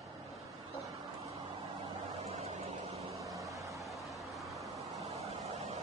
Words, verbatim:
(no speech)